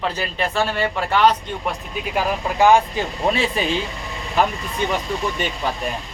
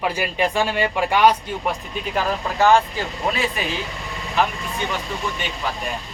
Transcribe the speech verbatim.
Presentation में प्रकाश की उपस्थिति के कारण प्रकाश के होने से ही हम किसी वस्तु को देख पाते हैं।